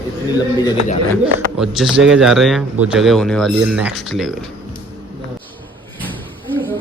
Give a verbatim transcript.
इतनी लंबी जगह जा रहे हैं और जिस जगह जा रहे हैं वो जगह होने वाली है नेक्स्ट लेवल।